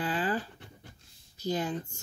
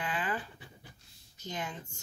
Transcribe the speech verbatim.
pięć